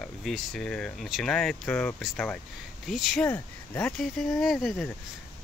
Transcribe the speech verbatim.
весь начинает приставать. Ты че? Да ты, ты, ты, ты, ты.